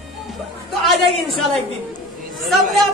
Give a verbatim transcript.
तो आ जाएगी इंशाल्लाह एक दिन। सब